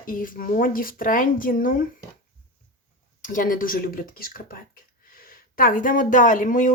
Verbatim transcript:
І в моді, в тренді, ну, я не дуже люблю такі шкарпетки. Так, йдемо далі. Мої